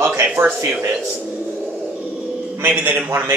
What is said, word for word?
Okay, first few hits. Maybe they didn't want to make